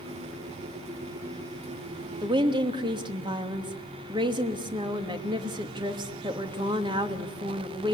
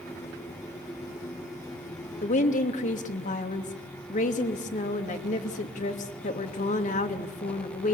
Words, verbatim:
The wind increased in violence, raising the snow in magnificent drifts that were drawn out in the form of waves.